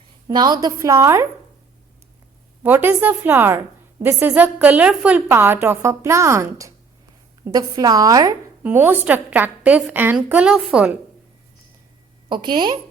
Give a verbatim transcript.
Now the flower. What is the flower? This is a colorful part of a plant. The flower most attractive and colorful. Okay,